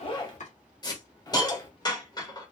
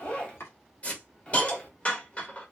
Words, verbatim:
(no speech)